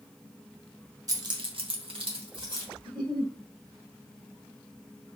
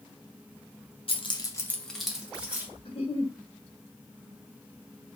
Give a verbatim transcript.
(no speech)